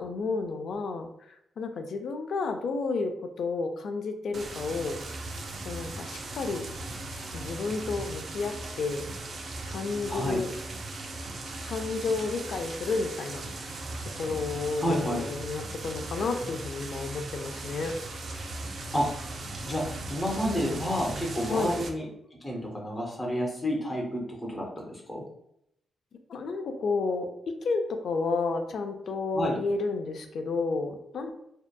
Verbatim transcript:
思うのは、ま、なんか自分がどういうことを感じてるかを、こうなんかしっかり自分と向き合って感じはい。る、感情を理解するみたいなところはいはい。になってくるのかなっていうふうに今思ってますね。あ、じゃあ、今までは結構はい。周りに意見とか流されやすいタイプってことだったんですか？ま、なんかこう、意見とかはちゃんとはい。言えるんですけど、なん